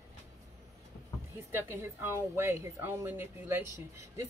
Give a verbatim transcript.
He's stuck in his own way, his own manipulation. This